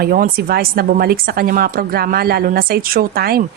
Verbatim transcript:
Ngayon si Vice na bumalik sa kanyang mga programa lalo na sa It's Showtime.